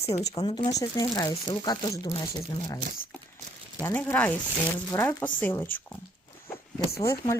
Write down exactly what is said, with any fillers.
Посилочка, вона думає, що я з нею граюся. Лука теж думає, що я з ним граюся. Я не граюся, я розбираю посилочку для своїх малюків.